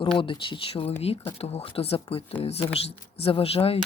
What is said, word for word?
родичі чоловіка, того, хто запитує, заважають